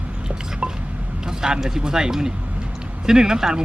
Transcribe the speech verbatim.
น้ำตาลกับชิโบไซมันนี่ที่หนึ่งน้ำตาล